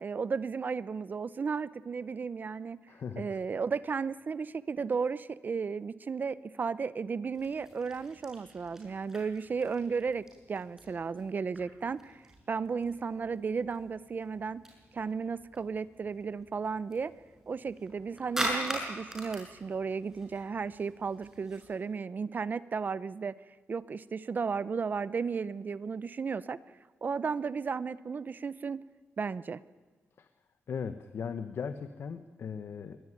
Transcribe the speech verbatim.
E, o da bizim ayıbımız olsun artık, ne bileyim yani. E, o da kendisini bir şekilde doğru şey, e, biçimde ifade edebilmeyi öğrenmiş olması lazım. Yani böyle bir şeyi öngörerek gelmesi lazım gelecekten. Ben bu insanlara deli damgası yemeden kendimi nasıl kabul ettirebilirim falan diye. O şekilde biz hani bunu nasıl düşünüyoruz şimdi, oraya gidince her şeyi paldır küldür söylemeyelim. İnternet de var bizde, yok işte şu da var bu da var demeyelim diye bunu düşünüyorsak, o adam da bir zahmet bunu düşünsün bence. Evet, yani gerçekten e,